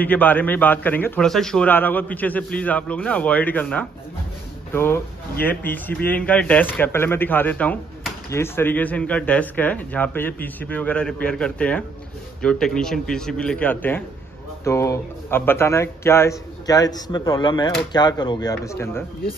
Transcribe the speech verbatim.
के बारे में ही बात करेंगे। थोड़ा सा शोर आ रहा होगा पीछे से, प्लीज आप लोग ना अवॉइड करना। तो ये पीसीबी है, इनका डेस्क है, पहले मैं दिखा देता हूँ। ये इस तरीके से इनका डेस्क है जहाँ पे ये पीसीबी वगैरह रिपेयर करते हैं, जो टेक्नीशियन पीसीबी लेके आते हैं। तो अब बताना है क्या इस, क्या इसमें प्रॉब्लम है और क्या करोगे आप इसके अंदर।